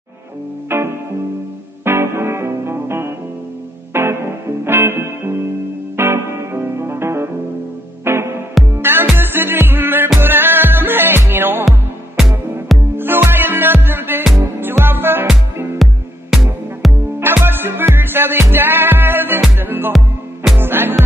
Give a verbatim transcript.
They dive into the gold.